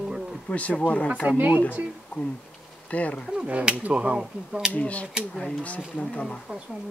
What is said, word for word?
Depois você vai arrancar a muda com terra. É, um torrão. Isso, aí você planta lá.